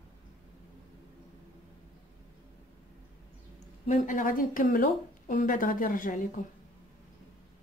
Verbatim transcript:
المهم انا غادي نكملو ومن بعد غادي نرجع لكم.